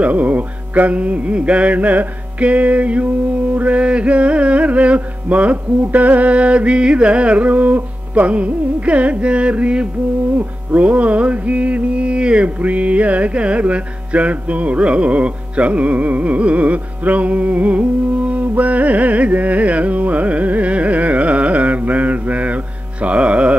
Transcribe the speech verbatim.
ಕಂಗಣ ಕೇಯೂರಗರ ಮಕುಟವಿದರು ಪಂಕಜರಿಪು Rohini ಪ್ರಿಯಕರ ಚತುರೋ ಚಂದ್ರೌ ಭಜ